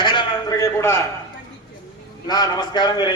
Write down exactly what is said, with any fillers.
మహిళలందరికీ కూడా నా నమస్కారం.